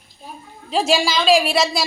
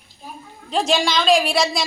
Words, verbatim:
જો જેને આવડે વિરાજને